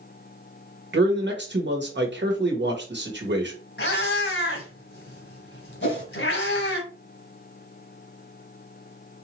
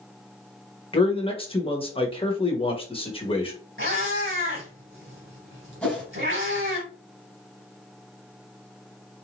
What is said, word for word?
During the next two months, I carefully watched the situation.